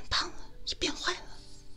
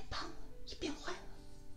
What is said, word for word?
胖了，你变坏了。